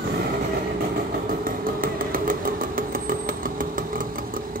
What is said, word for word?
(no speech)